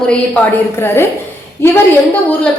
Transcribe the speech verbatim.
முறையை பாடி இருக்கிறாரு. இவர் எந்த ஊர்ல